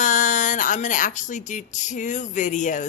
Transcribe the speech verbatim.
I'm going to actually do two videos.